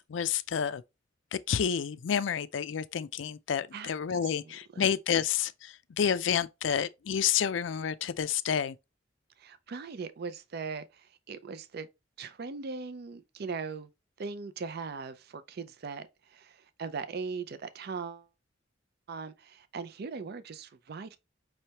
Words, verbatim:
was the the key memory that you're thinking that that really Absolutely. made this the event that you still remember to this day? Right, it was the it was the trending, you know, thing to have for kids that of that age, at that time, and here they were just right